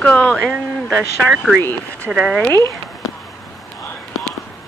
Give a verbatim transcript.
Go in the shark reef today.